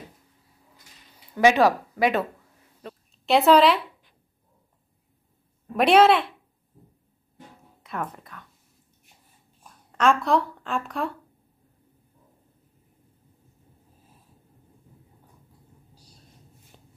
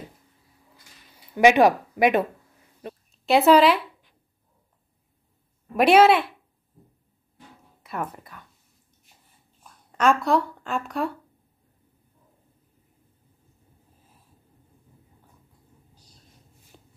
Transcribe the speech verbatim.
बैठो आप, बैठो। कैसा हो रहा है? बढ़िया हो रहा है? खाओ फिर, खाओ। आप खाओ, आप खाओ।